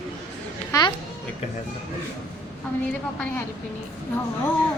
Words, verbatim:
ਹੈ ਇੱਕ ਹੈਲਪ ਅਮਨੀ ਦੇ ਪਾਪਾ ਨੇ ਹੈਲਪ ਹੀ ਨਹੀਂ ਹੋ